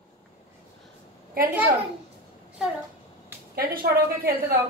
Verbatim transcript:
Candy छोड़ो, candy छोड़ो के खेलते जाओ।